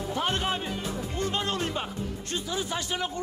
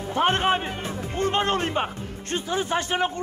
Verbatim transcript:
Tarık abi kurban olayım bak. Şu sarı saçlarına